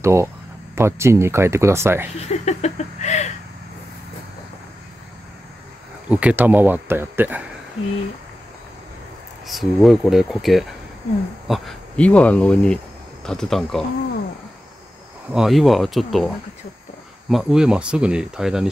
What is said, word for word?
とパッチンに変えてください。受けたまわったやって。すごいこれ苔。うん、あ、岩の上に立てたんか。あ、岩はちょっと、ま、上まっすぐに平らに